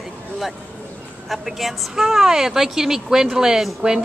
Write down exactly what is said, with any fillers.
Up against me. Hi, I'd like you to meet Gwendolyn. Gwendolyn.